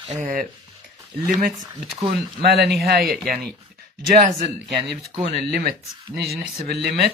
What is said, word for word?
الليمت بتكون ما لا نهاية، يعني جاهز يعني بتكون الليمت نيجي نحسب الليمت